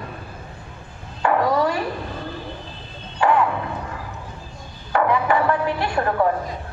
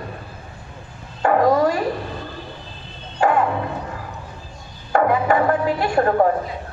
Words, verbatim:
দুই এক এক নম্বর বিটে শুরু কর।